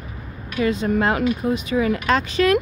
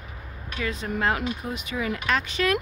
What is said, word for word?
Here's a mountain coaster in action.